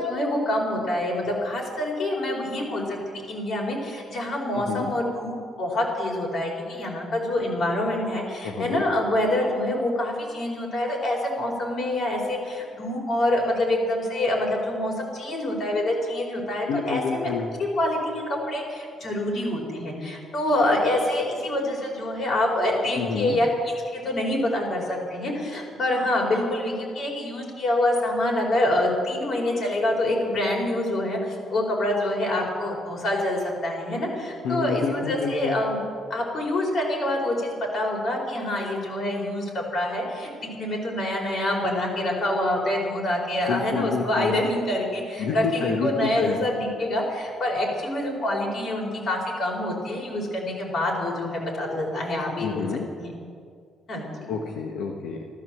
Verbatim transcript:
जो है वो कम होता है, मतलब खास करके मैं वो ये बोल सकती हूँ इंडिया में, जहाँ हुँ, हुँ। मौसम और धूप बहुत तेज होता है, क्योंकि यहाँ का जो एनवायरनमेंट है हुँ, है हुँ। ना, वेदर जो है वो काफी चेंज होता है। तो ऐसे मौसम में या ऐसे धूप और मतलब एकदम से अ, मतलब जो मौसम चेंज होता है, वेदर चेंज होता है, तो बिल्कुल, ऐसे में बिल्कुल। अच्छी क्वालिटी के कपड़े जरूरी होते हैं। तो अ, ऐसे इसी वजह से जो है आप अ, देख हुँ, के हुँ। या खींच के तो नहीं पता कर सकते हैं। पर हाँ, बिल्कुल भी, क्योंकि एक यूज़्ड किया हुआ सामान अगर अ, तीन महीने चलेगा, तो एक ब्रांड न्यू जो है, वो कपड़ा जो है आपको दो साल चल सकता है, है ना? हुँ, तो हुँ। इस बिल्कुल, वजह से बिल्कुल। अम, आपको यूज़ करने के बाद वो चीज़ पता होगा कि हाँ, ये जो है यूज़्ड कपड़ा है। दिखने में तो नया-नया बना के रखा हुआ होता है, धो-धा के अ, है ना? बिल्कुल, उसको बिल्कुल। आयरनिंग करके बिल्कुल रखेंगे सही, तो बिल्कुल नया सही। जैसा दिखेगा, पर एक्चुअल में जो क्वालिटी है उनकी काफ़ी कम होती है, यूज़ करने के बाद वो जो है पता चलता है, आप ये हुँ, बोल हुँ। सकती हैं। हाँ जी। Okay, okay.